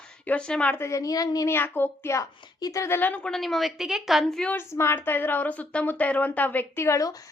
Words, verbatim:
ಯೋಚನೆ ಮಾಡ್ತಾ ಇದೆಯಾ, ನೀನಂಗೆ ನೀನು ಯಾಕೆ ಹೋಗ್ತೀಯಾ, ಈ ಥರದ್ದೆಲ್ಲನೂ ಕೂಡ ನಿಮ್ಮ ವ್ಯಕ್ತಿಗೆ ಕನ್ಫ್ಯೂಸ್ ಮಾಡ್ತಾ ಇದ್ದಾರೆ. ಅವರ ಸುತ್ತಮುತ್ತ ಇರುವಂಥ ವ್ಯಕ್ತಿಗಳು